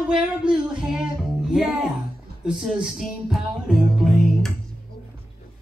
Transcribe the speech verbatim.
Wear a blue hat, yeah, it says steam-powered airplane.